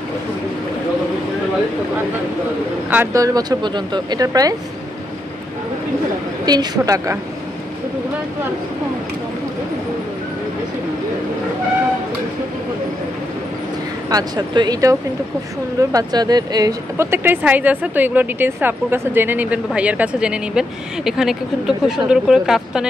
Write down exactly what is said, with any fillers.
আট দশ বছর পর্যন্ত। এটার প্রাইস তিনশো টাকা। আচ্ছা, তো এটাও কিন্তু খুব সুন্দর বাচ্চাদের, প্রত্যেকটাই সাইজ আছে। তো এগুলো ডিটেলস আপুর কাছে জেনে নেবেন বা ভাইয়ার কাছে জেনে নেবেন। এখানে কিন্তু খুব সুন্দর করে কাফতানে